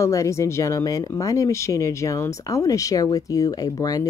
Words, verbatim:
Hello ladies and gentlemen, my name is Sheena Jones. I want to share with you a brand